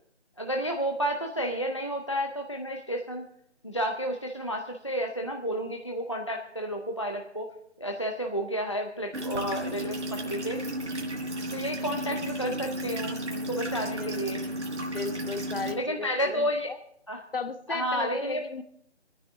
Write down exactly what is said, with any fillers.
अगर ये हो पाए तो सही है, नहीं होता है तो फिर मैं स्टेशन जाके स्टेशन मास्टर से ऐसे ना बोलूंगी कि वो कांटेक्ट करे लोको पायलट को, ऐसे ऐसे हो गया है प्लेटफॉर्म रेलवे पटरी पे। तो ये कांटेक्ट कर सकते हैं उनको बचाने के लिए। बिल्कुल, सारी लेकिन चीजें पहले तो तो ये, सबसे हाँ पहले लेकिन ये